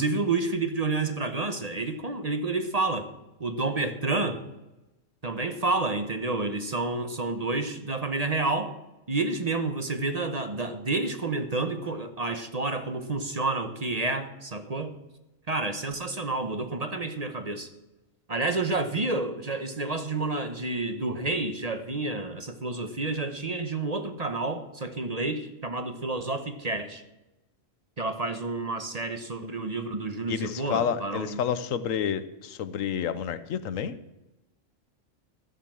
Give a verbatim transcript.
Inclusive o Luiz Felipe de Orleans e Bragança, ele, ele, ele fala, o Dom Bertrand também fala, entendeu? Eles são, são dois da família real e eles mesmo, você vê da, da, da, deles comentando a história, como funciona, o que é, sacou? Cara, é sensacional, mudou completamente minha cabeça. Aliás, eu já vi já, esse negócio de, mona, de do rei, já vinha, essa filosofia já tinha de um outro canal, só que em inglês, chamado Philosophy Cat, que ela faz uma série sobre o livro do Júlio Eles Cebola. Fala, eles falam sobre, sobre a monarquia também?